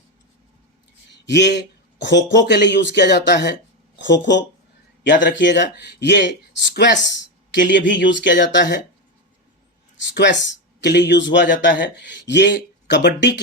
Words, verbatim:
ये खो खो के लिए यूज किया जाता है, खो खो याद रखिएगा। ये स्क्वैश के लिए भी यूज किया जाता है, स्क्वैश के लिए यूज हुआ जाता है। ये कबड्डी